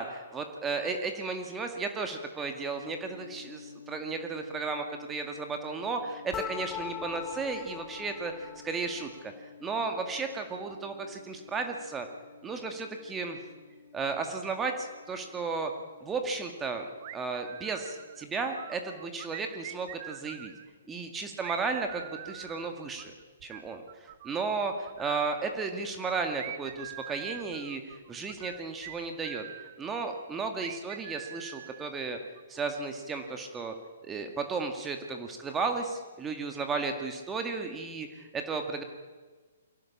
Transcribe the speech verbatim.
Вот э, этим они занимаются. Я тоже такое делал в некоторых, в некоторых программах, которые я разрабатывал, но это, конечно, не панацея, и вообще это скорее шутка. Но вообще, как, по поводу того, как с этим справиться, нужно все-таки э, осознавать то, что, в общем-то, э, без тебя этот бы человек не смог это заявить. И чисто морально, как бы, ты все равно выше, чем он. Но э, это лишь моральное какое-то успокоение, и в жизни это ничего не дает. Но много историй я слышал, которые связаны с тем, то, что э, потом все это как бы вскрывалось, люди узнавали эту историю, и этого